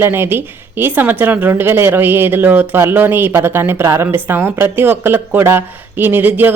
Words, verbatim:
అనేది ఈ సంవత్సరం రెండు వేల ఇరవై ఐదులో త్వరలోనే ఈ పథకాన్ని ప్రారంభిస్తాము. ప్రతి ఒక్కరికి కూడా ఈ నిరుద్యోగ